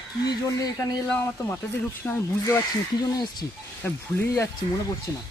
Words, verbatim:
কী জন্য এখানে এলাম আমার তো মাথাতে ঢুকছে না, আমি বুঝতে পারছি না কী জন্য এসেছি, আমি ভুলেই যাচ্ছি, মনে পড়ছে না।